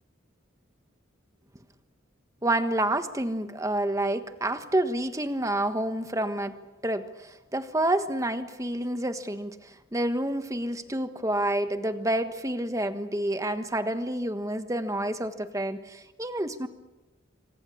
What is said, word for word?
One last thing, uh, like after reaching uh, home from a trip, the first night feelings are strange. The room feels too quiet, the bed feels empty, and suddenly you miss the noise of the friend. Even small